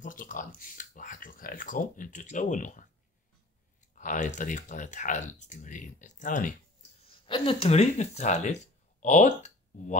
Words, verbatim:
برتقال. راح اتركها لكم انتم تلونوها. هاي طريقة حل التمرين الثاني. عندنا التمرين الثالث odd